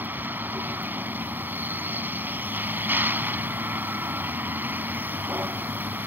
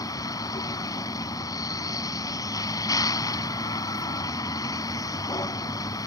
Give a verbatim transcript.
(no speech)